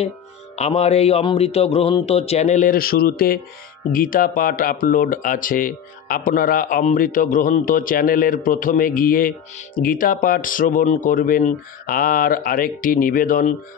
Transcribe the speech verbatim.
আমার এই অমৃত গ্রন্থ চ্যানেলের শুরুতে গীতা পাঠ আপলোড আছে। আপনারা অমৃত গ্রন্থ চ্যানেলের প্রথমে গিয়ে গীতা পাঠ শ্রবণ করবেন। আর আরেকটি নিবেদন,